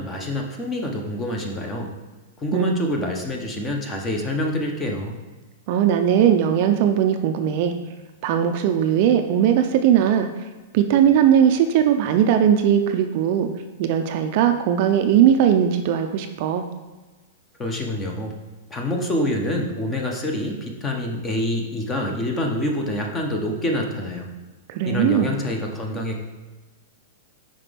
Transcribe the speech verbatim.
맛이나 풍미가 더 궁금하신가요? 궁금한 쪽을 말씀해 주시면 자세히 설명드릴게요. 어, 나는 영양 성분이 궁금해. 박목수 우유의 오메가삼이나 비타민 함량이 실제로 많이 다른지, 그리고 이런 차이가 건강에 의미가 있는지도 알고 싶어. 그러시군요. 박목소 우유는 오메가삼, 비타민 에이, E가 일반 우유보다 약간 더 높게 나타나요. 이런 그래. 영양 차이가 건강에